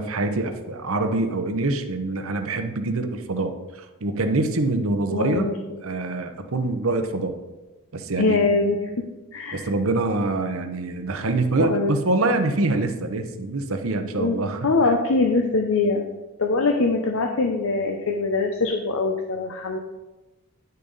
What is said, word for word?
في حياتي عربي او انجليش، لان انا بحب جدا الفضاء، وكان نفسي من وانا صغير اكون رائد فضاء. بس يعني بس ربنا يعني دخلني في مجال، بس والله يعني فيها لسه لسه لسه فيها ان شاء الله. اه اكيد لسه فيها. طب اقول لك ايه، ما تبعتلي ال- الفيلم ده، نفسي اشوفه قوي بصراحة.